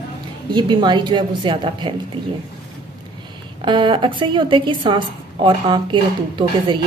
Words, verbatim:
ये बीमारी जो है वो ज़्यादा फैलती है। अक्सर ये होता है कि सांस और आँख के रतूतों के ज़रिए